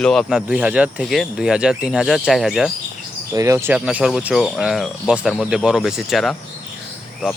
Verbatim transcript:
লো আপনার দুই হাজার থেকে দুই হাজার তিন হাজার চার হাজার। তো এটা হচ্ছে আপনার সর্বোচ্চ বস্তার মধ্যে বড় বেসির চারা। তো